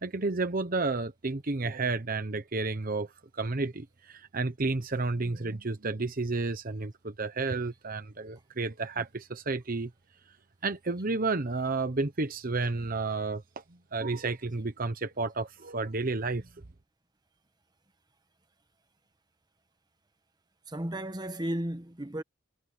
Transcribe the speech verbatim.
Like it is about the thinking ahead and the caring of community, and clean surroundings reduce the diseases and improve the health and uh, create the happy society. And everyone uh, benefits when uh, uh, recycling becomes a part of uh, daily life. Sometimes I feel people